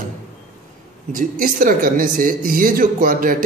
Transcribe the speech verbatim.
जी। इस तरह करने से ये जो क्वाड्रेटिक